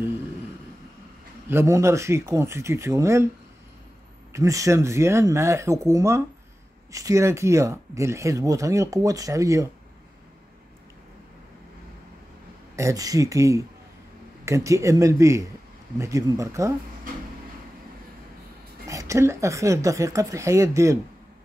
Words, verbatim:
لا مونارشي كونستيتيسيونيل تمشى مزيان مع حكومه اشتراكيه ديال الحزب الوطني للقوات الشعبيه. هذا الشيء كي كان تيأمل به مهدي بن بركه حتى لاخر دقيقه في الحياه ديالو.